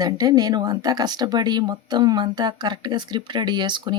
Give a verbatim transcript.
అంటే నేను అంతా కష్టపడి మొత్తం అంతా కరెక్ట్‌గా స్క్రిప్ట్ రెడీ చేసుకొని